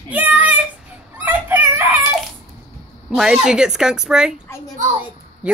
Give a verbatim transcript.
Yes! Licorice! Why did you get skunk spray? I never oh. did.